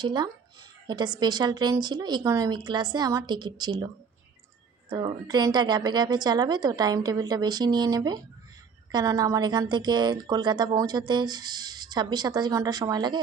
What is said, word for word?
ছিলাম, এটা special train ছিল, ইকোনমিক ক্লাসে আমার টিকিট ছিল। তো ট্রেনটা গ্যাপে গ্যাপে চালাবে, তো টাইম টেবিলটা বেশি নিয়ে নেবে, কারণ আমার এখান থেকে কলকাতা পৌঁছাতে ছাব্বিশ সাতাশ ঘন্টা সময় লাগে।